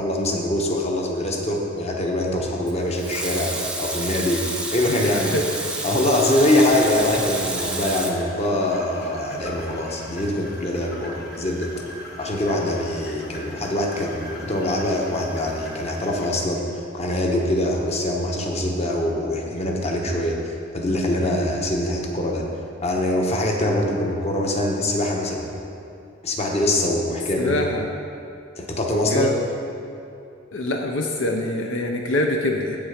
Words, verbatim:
خلص مثلا دروس واخلص مدرسته وهات يا جماعه انت واصحابك بقى يا باشا في الشارع او في النادي اي مكان يعني. اه والله العظيم اي حاجه لا يعني الموضوع لعب خلاص نيتكم كلها لعب زبده. عشان كده واحد يعني كان حد واحد كان كنت بلعبها واحد يعني كان احترافها اصلا وكان هادي وكده بس يعني ما حصلش نصيب بقى واهتمامنا بالتعليم شويه فده اللي خلانا اسيب ناحيه الكوره ده. يعني وفي حاجات تانيه برضه من الكوره مثلا السباحه مثلا السباحه دي قصه وحكايه. سباحة انت بتعرف تعوم اصلا؟ لا بص يعني يعني كلابي كده